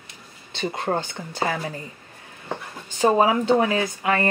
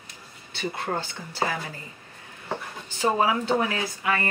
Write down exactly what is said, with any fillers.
to cross-contaminate. So what I'm doing is I